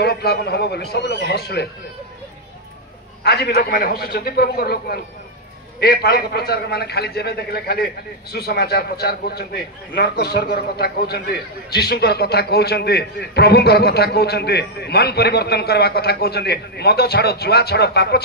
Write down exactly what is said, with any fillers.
प्लावन हम बोली सब लोग हसले आज भी लोक मैंने हसुंट प्रभु लोक मान ए पालक प्रचारक माने खाली जेबे देखले खाली सुसमाचार प्रचार करछन्ते नरक स्वर्गर कथा कहउछन्ते जीशुकर कथा कहउछन्ते प्रभुकर कथा कहउछन्ते मन परिवर्तन करवा कथा कहउछन्ते मद छाड़ो जुआ छाड़ो पाप